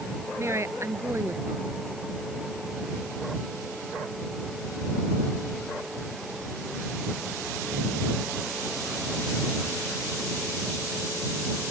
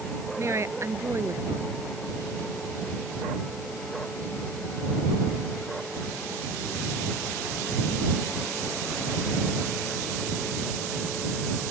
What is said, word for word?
Mary, I'm really with you.